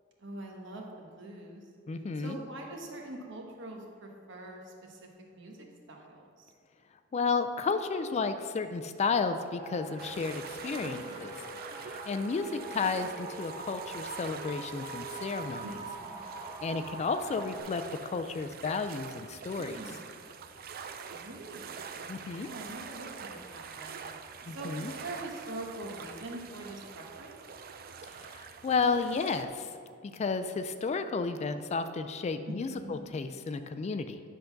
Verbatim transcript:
Oh, I love the blues. So, hmm why do certain cultures prefer specific music styles? Well, cultures like certain styles because of shared experiences, and music ties into a culture's celebrations and ceremonies, and it can also reflect the culture's values and stories. hmm Oh, I never looked at it that way. So, is hmm there a historical reason for this preference? Well, yes, because historical events often shape musical tastes in a community.